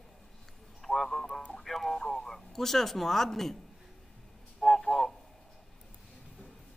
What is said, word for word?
Που εδώ το κουτιά μου κόβε. Πού σε μω, Άντνη. Πω πω.